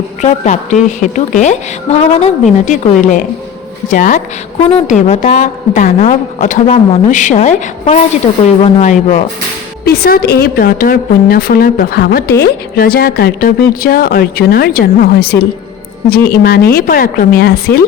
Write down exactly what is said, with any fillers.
পুত্ৰ প্ৰাপ্তিৰ হেতুকে ভগৱানক বিনতি কৰিলে, যাক কোনো দেৱতা, দানৱ অথবা মনুষ্যই পৰাজিত কৰিব নোৱাৰিব। পিছত এই ব্ৰতৰ পুণ্যফলৰ প্ৰভাৱতে ৰজা কাৰ্তবীৰ্য অৰ্জুনৰ জন্ম হৈছিল, যি ইমানেই পৰাক্ৰমী আছিল